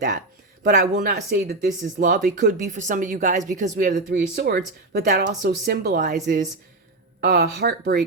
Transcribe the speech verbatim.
that. But I will not say that this is love. It could be for some of you guys because we have the Three of Swords, but that also symbolizes uh, heartbreak